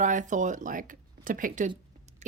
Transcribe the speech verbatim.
I thought like depicted